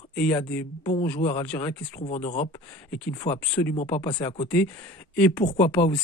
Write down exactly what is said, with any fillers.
Et il y a des bons joueurs algériens qui se trouvent en Europe et qu'il ne faut absolument pas passer à côté. Et pourquoi pas aussi